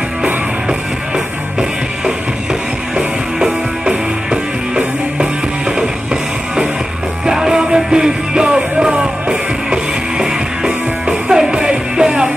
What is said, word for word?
Down on the disco floor.